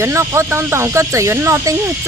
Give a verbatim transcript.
原來嗰檔檔個最原來等於